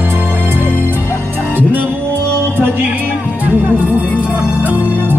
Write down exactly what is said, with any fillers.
Dalam wajibku